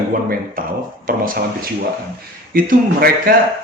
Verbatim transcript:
gangguan mental, permasalahan kejiwaan, itu mereka